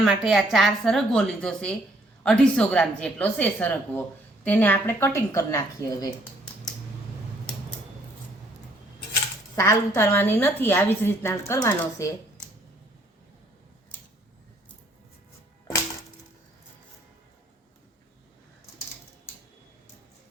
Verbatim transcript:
માટે આ ચાર સરગવો લીધો છે, અઢીસો ગ્રામ જેટલો છે સરગવો. તેને આપણે કટિંગ કરી નાખીએ. હવે સાલ ઉતારવાની નથી, આવી જ રીતના કરવાનો છે.